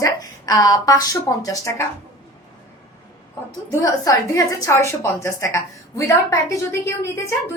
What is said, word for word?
পাঁচশো পঞ্চাশ টাকা, কত সরি দুই হাজার ছয়শো পঞ্চাশ টাকা। উইদাউট প্যান্টি যদি কেউ নিতে চান